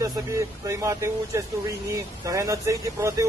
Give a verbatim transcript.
собі приймати участь у війні та геноциді проти